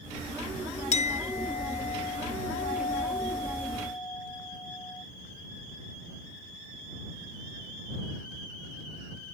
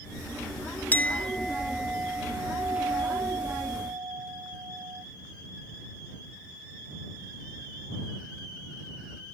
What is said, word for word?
(no speech)